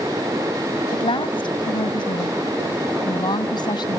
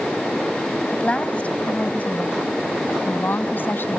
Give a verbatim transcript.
Last, I want to do a long procession